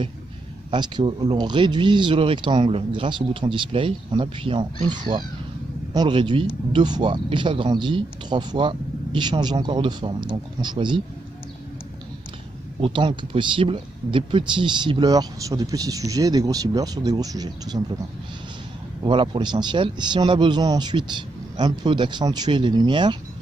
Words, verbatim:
à ce que l'on réduise le rectangle grâce au bouton display. En appuyant une fois, on le réduit, deux fois, il s'agrandit, trois fois, il change encore de forme. Donc on choisit autant que possible des petits cibleurs sur des petits sujets, des gros cibleurs sur des gros sujets, tout simplement. Voilà pour l'essentiel. Si on a besoin ensuite un peu d'accentuer les lumières,